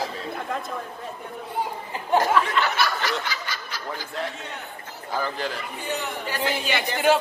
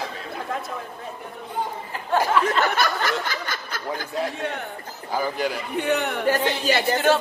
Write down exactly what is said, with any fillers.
I got your back. What is that? Yeah. I don't get it. Yeah. That's it. Yeah, that's it.